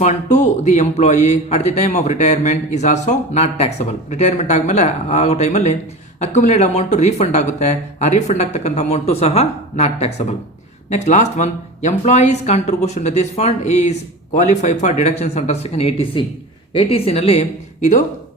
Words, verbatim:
fund to the employee at the time of retirement is also not taxable. Retirement ಆದಮೇಲೆ ಆಗೋ ಟೈಮಲ್ಲಿ accumulated amount refund ಆಗುತ್ತೆ. ಆ refund ಆಗ್ತಕ್ಕಂಥ ಅಮೌಂಟು ಸಹ not taxable. Next last one, employees contribution to this fund is qualify for deductions under section A T C. A T ಸಿನಲ್ಲಿ ಇದು